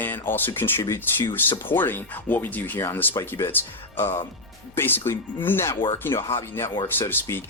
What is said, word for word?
and also contribute to supporting what we do here on the Spiky Bits um, basically network, you know, hobby network, so to speak.